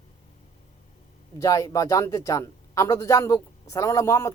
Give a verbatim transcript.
যাই বা জানতে চান, আমরা তো জানবো সালাম আল্লাহ মোহাম্মদ